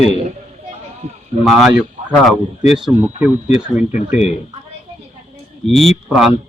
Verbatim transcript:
నా యొక్క ఉద్దేశం ముఖ్య ఉద్దేశం ఏంటంటే ఈ ప్రాంత